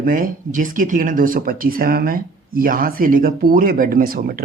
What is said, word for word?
में जिसकी थिकनेस दो सौ पच्चीस एम एम है, यहाँ से लेकर पूरे बेड में सौ मीटर